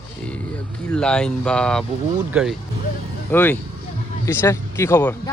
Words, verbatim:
কি লাইন বা বহুত গাড়ী। ঐ পিছে কি খবৰ?